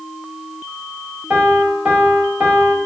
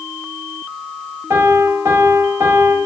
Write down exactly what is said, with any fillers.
(no speech)